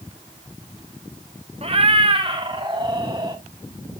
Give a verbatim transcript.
(no speech)